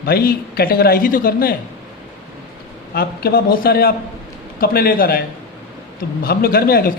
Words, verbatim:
भाई कैटेगराइज ही तो करना है। आपके पास बहुत सारे आप कपड़े लेकर आए, तो हम लोग घर में आके